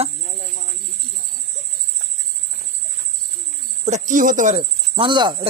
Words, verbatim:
ওটা কি হতে পারে মানুষা? এটা